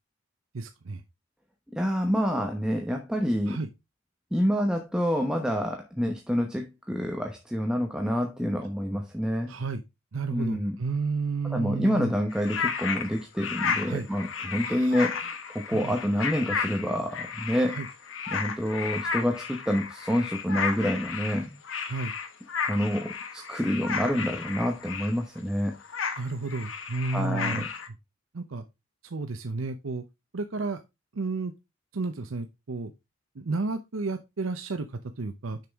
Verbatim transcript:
ですかね。いや、まあね、やっぱりはい。今だとまだね、人のチェックは必要なのかなっていうのは思いますね。はい、なるほど。うーうん。ただもう今ん。の段階で結構もうできてるんで、はい。ま、ほんとにね、ここあと何年かすれば、ね、はい。もうほんと人が作ったのと遜色ないぐらいのね、はい。ものを作るようになるんだろうなって思いますね。なるほど。うーん。はい。なんか、そうですよね。こう、これから、うーん、そのなんていうんですかね、こう、長くやってらっしゃる方というか